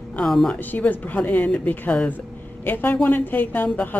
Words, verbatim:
Um, she was brought in because if I wouldn't take them, the husband